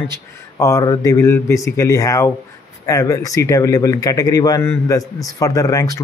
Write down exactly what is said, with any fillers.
or they will basically have a seat available in category one. The further ranks